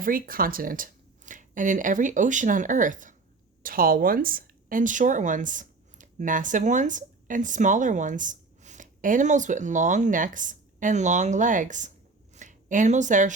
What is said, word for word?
every continent and in every ocean on earth, tall ones and short ones, massive ones and smaller ones, animals with long necks and long legs, animals that are